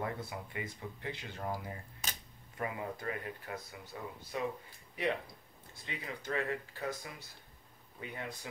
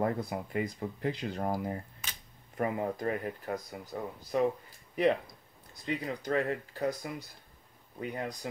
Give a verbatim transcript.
Like us on Facebook. Pictures are on there from uh, Threadhead Customs. Oh, so yeah. Speaking of Threadhead Customs, we have some